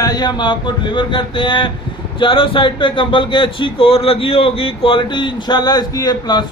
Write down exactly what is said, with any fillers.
आज हम आपको डिलीवर करते हैं। चारों साइड पे कंबल के अच्छी कोर लगी होगी, क्वालिटी इंशाल्लाह इसकी है प्लास्टिक